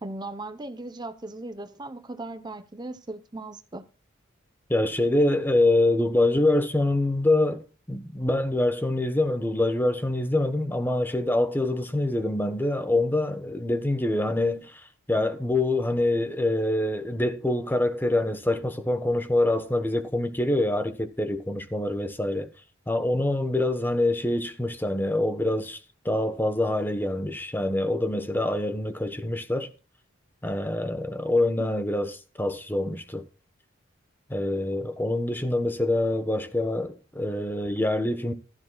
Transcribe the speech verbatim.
Hani normalde İngilizce altyazılı izlesen bu kadar belki de sırıtmazdı. Ya şeyde e, dublajlı versiyonunda ben versiyonunu izlemedim. Dublaj versiyonunu izlemedim ama şeyde altyazılısını izledim ben de. Onda dediğin gibi hani ya bu hani e, Deadpool karakteri hani saçma sapan konuşmaları aslında bize komik geliyor ya hareketleri, konuşmaları vesaire. Ha, onun biraz hani şeyi çıkmıştı hani o biraz daha fazla hale gelmiş. Yani o da mesela ayarını kaçırmışlar. E, O yönden hani biraz tatsız olmuştu. Ee, onun dışında mesela başka e, yerli film